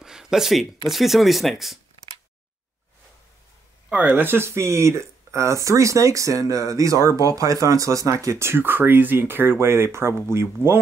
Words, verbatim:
Let's feed. Let's feed some of these snakes. All right, let's just feed uh, three snakes, and uh, these are ball pythons, so let's not get too crazy and carried away. They probably won't.